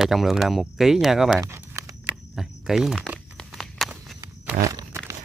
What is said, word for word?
trọng lượng là một ký nha các bạn. Đây, ký nè. Đó.